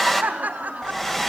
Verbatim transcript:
(no speech)